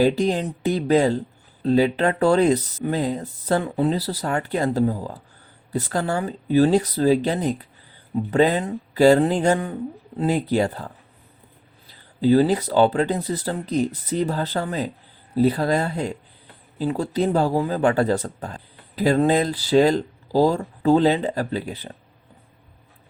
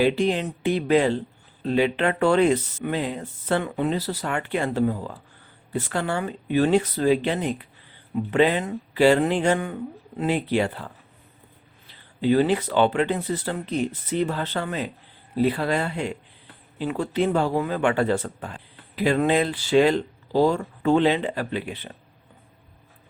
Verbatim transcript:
A T and T bell लेटराटोरिस में सन उन्नीस सौ साठ के अंत में हुआ। इसका नाम यूनिक्स वैज्ञानिक ब्रेन केर्निगन ने किया था। यूनिक्स ऑपरेटिंग सिस्टम की सी भाषा में लिखा गया है। इनको तीन भागों में बांटा जा सकता है, कर्नेल, शेल और टूल एंड एप्लीकेशन।